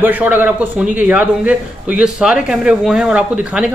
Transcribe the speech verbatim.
shot अगर आपको सोनी के याद होंगे तो ये सारे कैमरे वो हैं और आपको दिखाने का